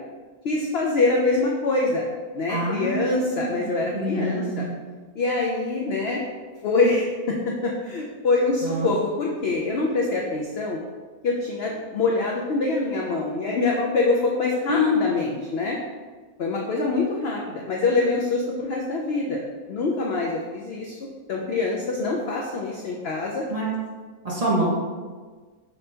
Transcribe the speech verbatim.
quis fazer a mesma coisa, né, Ah, criança, mas eu era criança. hum. E aí, né, foi foi um Nossa. sufoco, por quê? Eu não prestei atenção que eu tinha molhado também a minha mão, e aí minha mão pegou fogo, mas rapidamente, né, foi uma coisa muito rápida, mas eu levei um susto para o resto da vida, nunca mais eu fiz isso, então crianças não façam isso em casa. Mas a sua mão